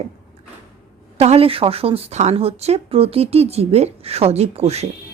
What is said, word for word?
তাহলে শ্বসন স্থান হচ্ছে প্রতিটি জীবের সজীব কোষে।